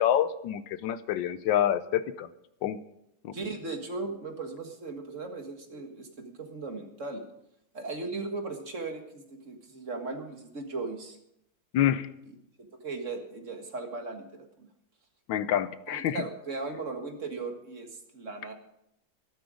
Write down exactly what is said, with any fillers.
caos, como que es una experiencia estética, supongo, ¿no? Sí, de hecho, me parece, más, me parece una experiencia estética fundamental. Hay un libro que me parece chévere que, que, que se llama El Ulises de Joyce. Mm. Y siento que ella, ella salva la literatura. Me encanta. Claro, creaba el monólogo interior y es Lana